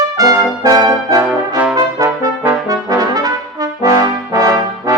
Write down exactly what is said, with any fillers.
(no speech)